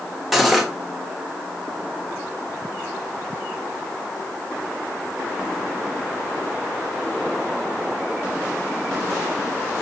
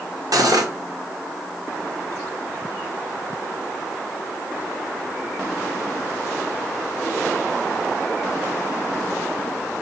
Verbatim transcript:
(no speech)